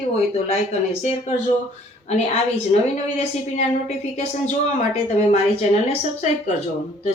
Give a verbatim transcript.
હોય તો લાઈક અને શેર કરજો અને આવી જ નવી નવી રેસીપીના નોટિફિકેશન જોવા માટે તમે મારી ચેનલને સબસ્ક્રાઈબ કરજો. તો